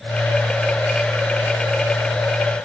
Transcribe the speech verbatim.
(no speech)